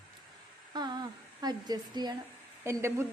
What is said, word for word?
ആ അഡ്ജസ്റ്റ് ചെയ്യണം. എൻ്റെ ബുദ്ധി